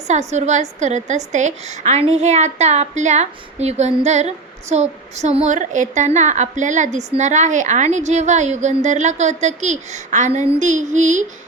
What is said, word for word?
सासूरवास करत असते आणि हे आता आपल्या युगंधर सो समोर येताना आपल्याला दिसणार आहे. आणि जेव्हा युगंधरला कळतं की आनंदी ही